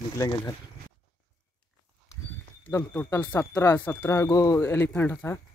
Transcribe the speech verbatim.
निकलेंगे घर। एकदम टोटल सत्रह सत्रह गो एलिफेंट था।